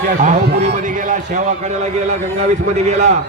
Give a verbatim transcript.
शाहूपुरी मध्ये गेला, शेवाकड्याला गेला, गंगावीस मध्ये गेला.